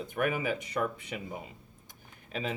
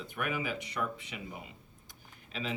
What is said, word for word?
It's right on that sharp shin bone. And then